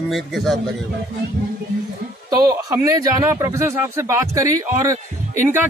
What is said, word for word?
उम्मीद के साथ लगे हुए। तो हमने जाना, प्रोफेसर साहब से बात करी और इनका